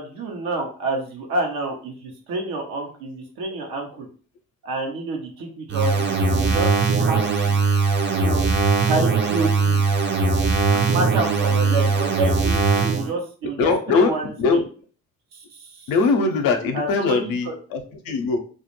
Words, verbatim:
you now, as you are now, if you sprain your uncle, if you sprain your ankle, and you know the tip it off, you just hang, you know, carry closely, match am for your leg, your leg will, they will just they will They, just won't- they, spray won't- one they, spray, they only will do that. It and depends for on you the because hospital you go.